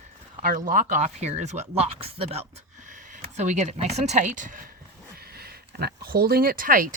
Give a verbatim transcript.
our lock off here is what locks the belt. So we get it nice and tight, and holding it tight